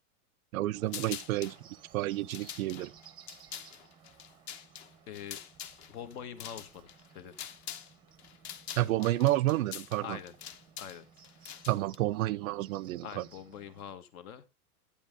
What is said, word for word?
Ya o yüzden buna itfaiye, itfaiyecilik diyebilirim. Ee, bomba imha uzmanı dedim. Ha, bomba imha uzmanı mı dedim, pardon. Aynen. Aynen. Tamam, bomba imha uzmanı diyelim. Aynen, pardon. Bomba imha uzmanı.